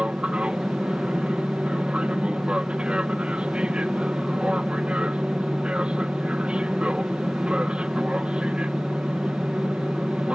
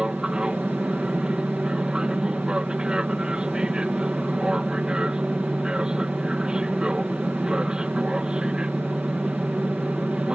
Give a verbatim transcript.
Seatbelt, fasten, go out seated.